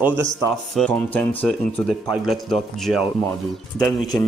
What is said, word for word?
all the stuff content into the pyglet dot g l module. Then we can